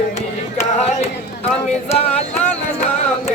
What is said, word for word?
আমি জালাল নামে